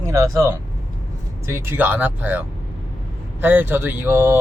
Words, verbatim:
이라서 되게 귀가 안 아파요. 사실 저도 이거